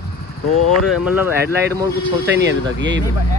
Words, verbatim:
तो और मतलब हेडलाइट में और कुछ सोचा ही नहीं अभी तक, यही